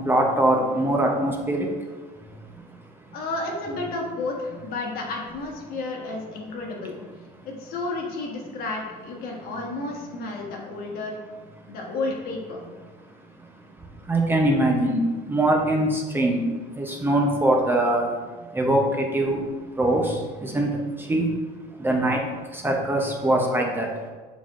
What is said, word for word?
plot or more atmospheric? Uh, it's a bit of both, but the atmosphere is incredible. It's so richly described, you can almost smell the older, the old paper. I can imagine. Morgan Strain is known for the evocative prose, isn't she? The Night Circus was like that.